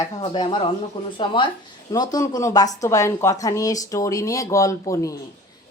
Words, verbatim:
দেখা হবে আমার অন্য কোনো সময় নতুন কোনো বাস্তবায়ন কথা নিয়ে, স্টোরি নিয়ে, গল্প নিয়ে।